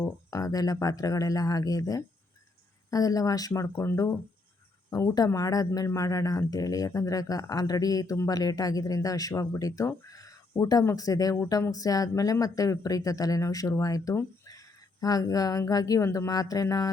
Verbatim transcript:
ಅದೆಲ್ಲ ಪಾತ್ರೆಗಳೆಲ್ಲ ಹಾಗೆ ಇದೆ. ಅದೆಲ್ಲ ವಾಶ್ ಮಾಡಿಕೊಂಡು ಊಟ ಮಾಡಾದ್ಮೇಲೆ ಮಾಡೋಣ ಅಂಥೇಳಿ, ಯಾಕಂದರೆ ಆಲ್ರೆಡಿ ತುಂಬ ಲೇಟ್ ಆಗಿದ್ದರಿಂದ ಹಶ್ವಾಗ್ಬಿಟ್ಟಿತ್ತು. ಊಟ ಮುಗಿಸಿದೆ. ಊಟ ಮುಗಿಸಿ ಆದಮೇಲೆ ಮತ್ತೆ ವಿಪರೀತ ತಲೆನೋವು ಶುರುವಾಯಿತು. ಹಾಗ ಹಾಗಾಗಿ ಒಂದು ಮಾತ್ರೆನ